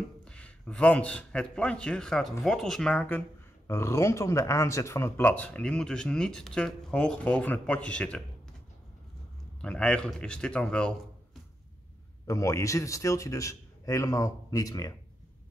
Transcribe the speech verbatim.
Want het plantje gaat wortels maken rondom de aanzet van het blad. En die moet dus niet te hoog boven het potje zitten. En eigenlijk is dit dan wel een mooie. Je ziet het steeltje dus helemaal niet meer.